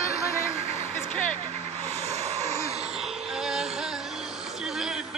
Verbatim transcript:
My name is Craig.